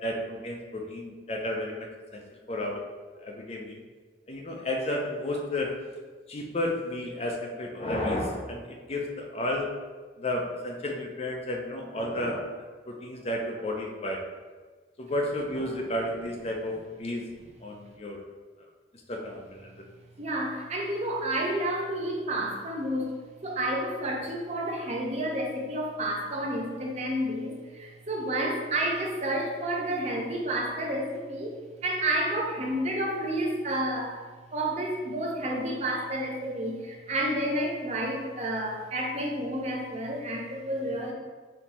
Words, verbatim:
that contains protein that are very much essential for our everyday meal. And you know, eggs are the most uh, cheaper meal as compared to other meals, and it gives the, all the essential nutrients and you know all the proteins that your body requires. So, what's your views regarding these type of meals on your uh, Instagram and other things? Yeah, and you know, I love to eat pasta most. So I was searching for the healthier recipe of pasta on Instagram Reels. So once I just searched for the healthy pasta recipe, and I got hundred of reels uh, of this those healthy pasta recipe. And then I tried uh, at my home as well, and it was real